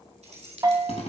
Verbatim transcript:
(no speech)